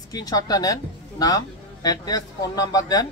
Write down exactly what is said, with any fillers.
স্ক্রিনশটটা নেন, নাম, অ্যাড্রেস, ফোন নাম্বার দেন,